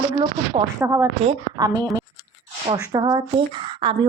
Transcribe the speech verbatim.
এগুলো খুব কষ্ট হওয়াতে আমি কষ্ট হওয়াতে আমি